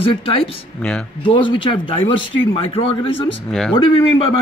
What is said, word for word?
types, yeah. those which have diversity in microorganisms. Yeah. What do we mean by